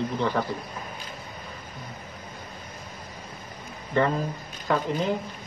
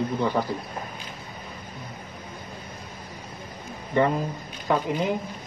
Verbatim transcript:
dua ribu dua puluh satu. Dan saat ini